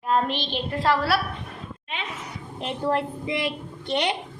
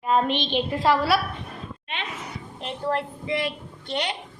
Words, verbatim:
আমি একটু সব হলো, যেহেতু হচ্ছে কেক